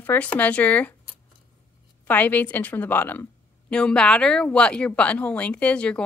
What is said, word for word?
First measure five eighths inch from the bottom. No matter what your buttonhole length is, you're going